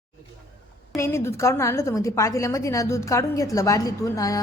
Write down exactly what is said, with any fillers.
नाही दूध काढून आणलं होतं, मग ते पातेल्यामध्ये ना दूध काढून घेतलं बादलीतून.